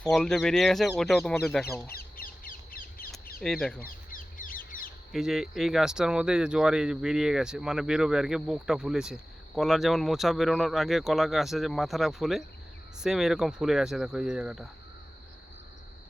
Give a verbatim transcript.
ফল যে বেরিয়ে গেছে ওটাও তোমাদের দেখাবো। এই দেখো, এই যে এই গাছটার মধ্যে যে জোয়ার এই যে বেরিয়ে গেছে, মানে বেরোবে আর কি, বুকটা ফুলেছে। কলার যেমন মোচা বেরোনোর আগে কলা গাছে যে মাথাটা ফুলে, সেম এরকম ফুলে গেছে। দেখো এই যে জায়গাটা,